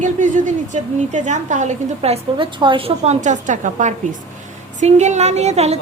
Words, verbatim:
Single piece যদি নিচে নিতে যান তাহলে কিন্তু প্রাইস পড়বে ছয়শো পঞ্চাশ টাকা পার পিস। সিঙ্গেল না নিয়ে তাহলে